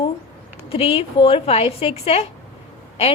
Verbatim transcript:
three four five six है